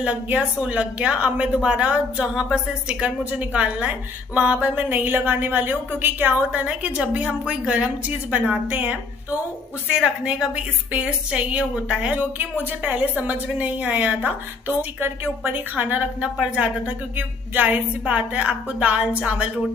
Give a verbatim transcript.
लग गया सो लग गया। अब मैं दोबारा जहां पर से स्टिकर मुझे निकालना है वहां पर मैं नहीं लगाने वाली हूँ, क्योंकि क्या होता है ना कि जब भी हम कोई गर्म चीज बनाते हैं तो उसे रखने का भी स्पेस चाहिए होता है, जो कि मुझे पहले समझ में नहीं आया था। तो स्टिकर के ऊपर ही खाना रखना पड़ जाता था, क्योंकि जाहिर सी बात है आपको दाल चावल रोटी